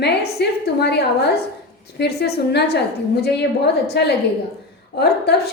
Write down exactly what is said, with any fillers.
मैं सिर्फ तुम्हारी आवाज़ फिर से सुनना चाहती हूँ, मुझे ये बहुत अच्छा लगेगा। और तब